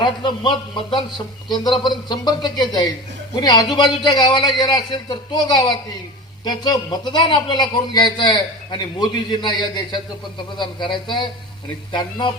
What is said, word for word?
मत मतदान केंद्रापर्यंत शंभर टक्के जाईल. कुणी आजूबाजूच्या गावाला गेला असेल तर तो गावात येईल. त्याचं मतदान आपल्याला करून घ्यायचं आहे आणि मोदीजींना या देशाचं पंतप्रधान करायचं आहे आणि त्यांना